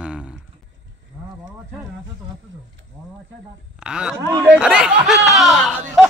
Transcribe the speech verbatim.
আরে